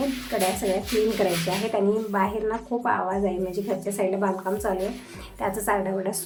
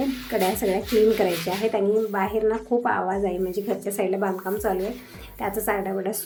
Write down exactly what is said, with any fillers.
कढया सगळ्या क्लीन करायच्या आहेत आणि बाहेर ना खूप आवाज आहे, म्हणजे घरच्या साईडला बांधकाम चालू आहे, त्याचाच आरडाओरडा